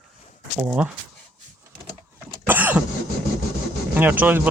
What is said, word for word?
О. Я чогось